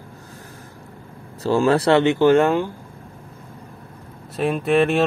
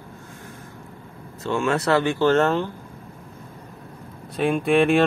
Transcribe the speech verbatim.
So masabi ko lang, sa interior